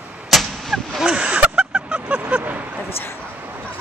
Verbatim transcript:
아이고 자.